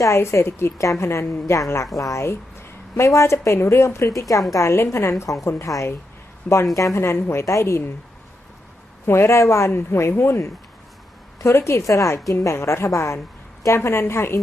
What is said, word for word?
จัยเศรษฐกิจการพนันอย่างหลากหลายไม่ว่าจะเป็นเรื่องพฤติกรรมการเล่นพนันของคนไทยบ่อนการพนันหวยใต้ดินหวยรายวันหวยหุ้นธุรกิจสลากกินแบ่งรัฐบาลการพนันทาง